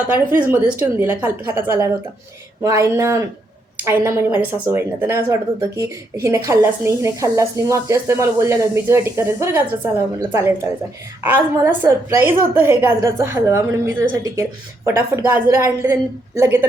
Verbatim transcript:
आणि फ्रीजमध्येच ठेवून दिला, खाल खाताच आला नव्हता. मग आईंना आईंना म्हणजे माझ्या सासूबाईंना त्यांना असं वाटत होतं की हिने खाल्लाच नाही हिने खाल्लाच नाही. मागच्या वेळेस तर मला बोलल्या मी तुझ्यासाठी करेल बरं गाजराचा हलवा. म्हटलं चालेल चालेल चालेल. आज मला सरप्राईज होतं हे गाजराचा हलवा म्हणून मी तुझ्यासाठी केलं. फटाफट गाजरं आणले त्यांनी लगेच